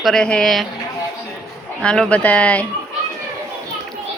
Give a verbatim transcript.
કરે હે હાલો બધાય